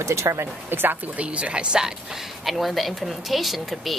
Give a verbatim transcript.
determine exactly what the user has said. And one of the implementation could be